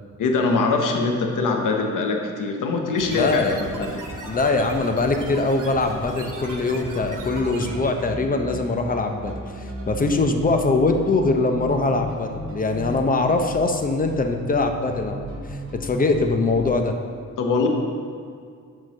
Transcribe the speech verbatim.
ايه ده؟ انا ما اعرفش ان انت بتلعب بادل بقالك كتير. طب ما قلتليش ليه لا حاجه؟ لا يا عم، انا بقالي كتير قوي بلعب بادل كل يوم تق- كل اسبوع تقريبا لازم اروح العب بادل. مفيش اسبوع فوتته غير لما اروح العب بادل. يعني انا ما اعرفش اصلا ان انت اللي بتلعب بادل. أنا اتفاجئت بالموضوع ده. طب والله